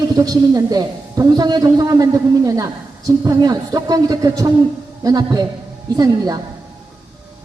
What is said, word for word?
기독시민연대, 동성애 동성화반대 국민연합, 진평현 수도권 기독교 총연합회 이상입니다.